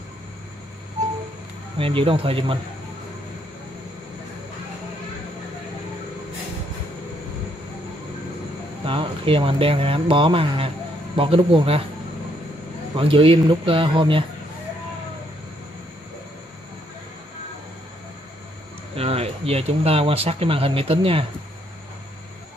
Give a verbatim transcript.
Em giữ đồng thời giùm mình. Đó, khi mà anh đen thì anh bỏ màn, bỏ cái nút nguồn ra, vẫn giữ im nút home nha. Rồi giờ chúng ta quan sát cái màn hình máy tính nha.